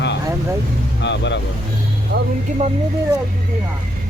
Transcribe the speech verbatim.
हाँ I am right. हाँ बराबर। और उनकी मम्मी भी रहती थी यहाँ।